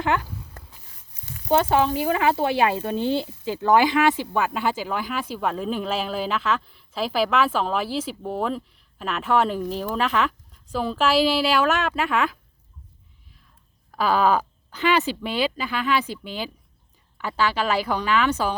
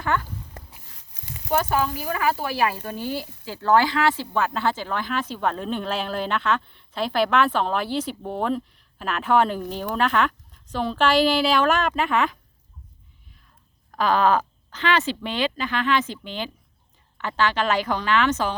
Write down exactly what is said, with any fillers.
นะคะตัวซองนี้นะคะตัวใหญ่ตัวนี้เจ็ดร้อยห้าสิบวัตต์นะคะเจ็ดร้อยห้าสิบวัตต์หรือหนึ่งแรงเลยนะคะใช้ไฟบ้านสองร้อยยี่สิบโวลต์ขนาดท่อหนึ่งนิ้วนะคะส่งไกลในแนวราบนะคะเอ่อห้าสิบเมตรนะคะห้าสิบเมตรอัตราการไหลของน้ำสอง